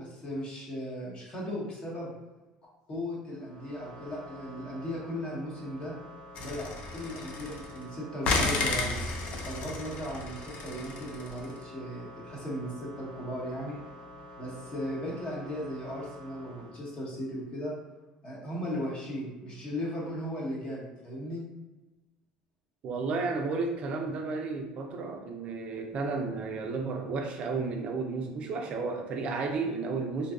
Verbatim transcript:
بس مش مش خدوا بسبب قوة الأندية أو كده، لا يعني الأندية كلها الموسم ده ضيعت كل الأندية من ستة وثلاثة يعني، بغض النظر عن مانشستر يونايتد اللي ما عرفتش تتحسب من الستة الكبار يعني. بس بقية الأندية زي أرسنال ومانشستر سيتي وكده هم اللي وحشين، مش ليفربول هو اللي جامد، فاهمني؟ والله انا بقول الكلام ده بقالي فتره، ان فعلا هي الليفر وحشه قوي من اول موسم، مش وحشه، هو فريق عادي من اول موسم.